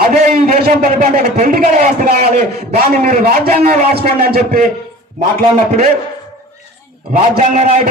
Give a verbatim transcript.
అదే ఈ దేశం పరిపాలన ఒక పొలిటికల్ వ్యవస్థ కావాలి, దాన్ని మీరు రాజ్యాంగం రాసుకోండి అని చెప్పి మాట్లాడినప్పుడు రాజ్యాంగ రాయడం